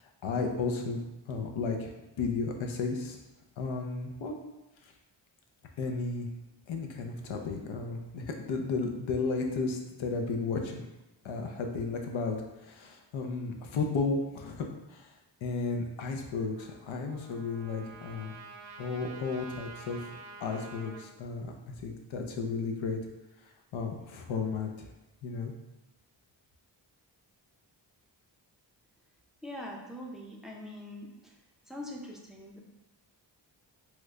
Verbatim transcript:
I also uh, like video essays on, well, any any kind of topic. Um, the, the the latest that I've been watching uh, have been like about um, football and icebergs. I also really like uh, all all types of icebergs. Uh, I think that's a really great uh, format. You know. Yeah, totally. I mean, sounds interesting.